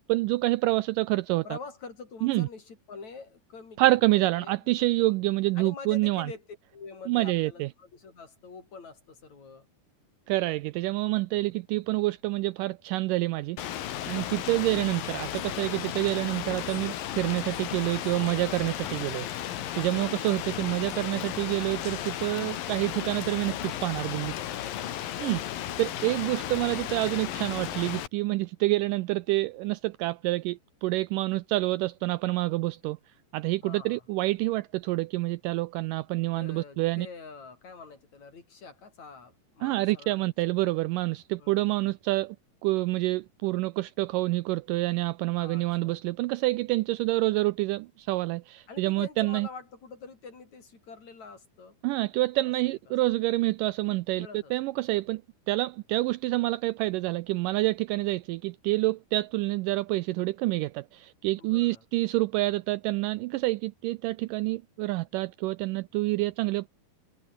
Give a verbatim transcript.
पण जो काही प्रवासाचा खर्च होता प्रवास खर्च तुमचा हं. निश्चितपणे कमी फार कमी करता झाला आणि येईल. अतिशय योग्य म्हणजे आणि मजा झोपून देखील निवांत येते. रेल्वेमध्ये मजा आपल्याला येते. सगळं दिसत असतं, ओपन असतं सर्व. खरं आहे की. त्याच्यामुळं म्हणता येईल की ती पण गोष्ट म्हणजे फार छान झाली माझी आणि तिथं गेल्यानंतर आता कसं आहे की तिथं गेल्यानंतर आता मी फिरण्यासाठी गेलोय किंवा मजा करण्यासाठी गेलोय. त्याच्यामुळं कसं होतं की मजा करण्यासाठी गेलोय तर तिथं काही ठिकाणं तर मी नक्कीच पाहणार म्हणजे हं. तर एक गोष्ट मला तिथं अजून एक छान वाटली की ती म्हणजे तिथे गेल्यानंतर ते नसतात का आपल्याला की पुढे एक माणूस चालवत असतो आणि आपण मागं बसतो. आता हे कुठेतरी हां. वाईटही वाटतं थोडं की म्हणजे त्या लोकांना आपण निवांत तर बसलोय आणि ते अ, काय म्हणायचं त्याला रिक्षा का चा हां, रिक्षा माणसाला म्हणता येईल रिक्षा. बरोबर. माणूस ते पुढं हं. माणूसचा क म्हणजे पूर्ण कष्ट खाऊन हे करतोय आणि आपण मागे निवांत अच्छा. बसलोय. पण कसं आहे की त्यांच्यासुद्धा रोजा-रोटीचा सवाल आहे. आणि ते त्याच्यामुळे त्यांचं त्यांनाही मला वाटतं कुठेतरी त्यांनी ते स्वीकारलेलं असतं. हां, किंवा त्यांनाही असं एक असतं. रोजगार मिळतो असं म्हणता येईल. तर मिळत त्यामुळे असतं. कसं आहे, पण त्याला त्या गोष्टीचा मला काही फायदा झाला, की मला ज्या ठिकाणी जायचं आहे, की ते लोक त्या तुलनेत जरा पैसे थोडे कमी घेतात, की एक बरं. वीस तीस रुपये आता त्यांना आणि कसं आहे, की ते त्या ठिकाणी राहतात किंवा त्यांना तो एरिया चांगल्या